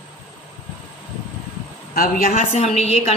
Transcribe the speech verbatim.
अब यहाँ से हमने ये